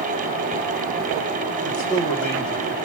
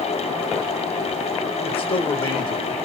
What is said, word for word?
It still remains